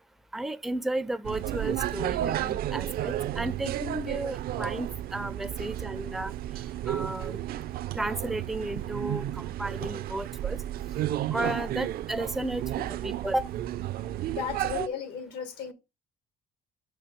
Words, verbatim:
I enjoy the virtual storytelling aspects and taking a client's uh, message and uh, um, translating into compiling virtuals uh, that resonates with the people. That's really interesting.